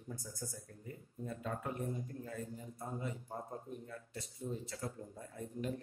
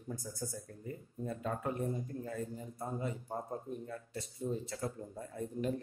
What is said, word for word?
Treatment success అయిపోయింది. ఇంకా డాక్టర్లు ఏంటంటే ఇంకా ఐదు నెలలు తాగా ఈ పాపకు ఇంకా టెస్టులు చెకప్లు ఉంటాయి. ఐదు నెలలు